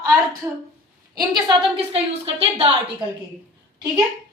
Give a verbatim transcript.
अर्थ, इनके साथ हम किसका यूज करते हैं, द आर्टिकल के, ठीक है।